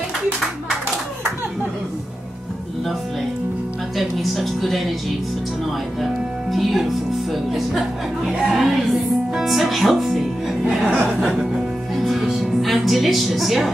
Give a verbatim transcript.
Lovely. That gave me such good energy for tonight. That beautiful food, isn't it? Yes. Mm. So healthy. And delicious. And delicious, yeah.